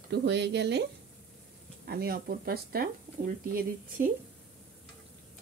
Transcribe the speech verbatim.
একটু হয়ে গেলে আমি অপর পাশটা উল্টিয়ে দিচ্ছি।